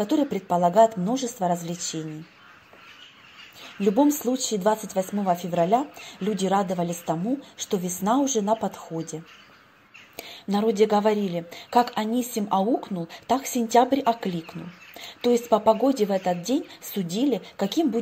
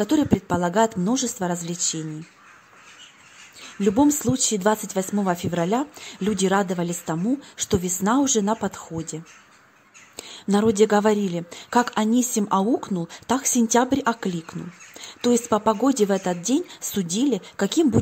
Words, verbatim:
который предполагает множество развлечений. В любом случае, двадцать восьмого февраля люди радовались тому, что весна уже на подходе. В народе говорили: как Анисим аукнул, так сентябрь окликнул. То есть по погоде в этот день судили, каким будет